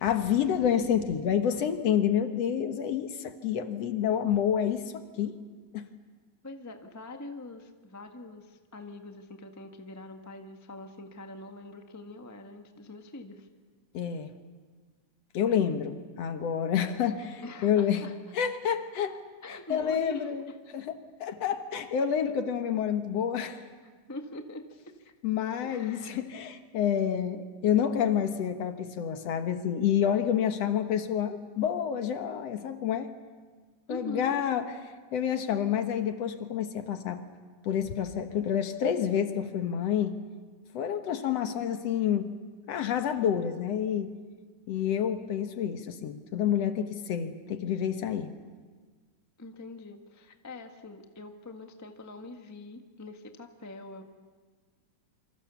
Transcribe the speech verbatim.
A vida ganha sentido. Aí você entende, meu Deus, é isso aqui, a vida, o amor, é isso aqui. Pois é, vários, vários amigos assim que eu tenho que viraram pais, eles falam assim, cara, eu não lembro quem eu era antes dos meus filhos. É, eu lembro agora. Eu, le- eu Oi! lembro. Eu lembro que eu tenho uma memória muito boa, mas é, eu não quero mais ser aquela pessoa, sabe? Assim, e olha que eu me achava uma pessoa boa, joia, sabe como é? Uhum. Legal. Eu me achava, mas aí depois que eu comecei a passar por esse processo, por- pelas três vezes que eu fui mãe, foram transformações assim arrasadoras, né? E, e eu penso isso, assim, toda mulher tem que ser, tem que viver isso aí. Entendi. É, assim, eu por muito tempo não me vi nesse papel.